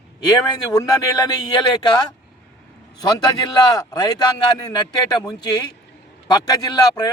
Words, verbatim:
ఏమైంది? ఉన్న నీళ్ళని ఇయ్యలేక సొంత జిల్లా రైతాంగాన్ని నట్టేట ముంచి పక్క జిల్లా